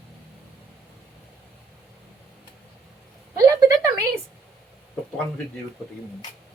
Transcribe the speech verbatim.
Malapit ang tamis. Tuktukan mo si Jiwit ko, tingin mo.